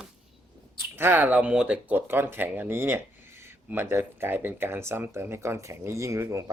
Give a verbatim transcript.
ถ้าเรามัวแต่กดก้อนแข็งอันนี้เนี่ยมันจะกลายเป็นการซ้ำเติมให้ก้อนแข็งนี้ยิ่งลึกลงไป